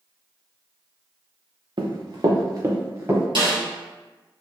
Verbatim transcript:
(no speech)